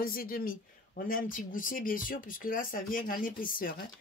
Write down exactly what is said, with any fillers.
onze et demi. On a un petit gousset, bien sûr, puisque là, ça vient en épaisseur. Hein.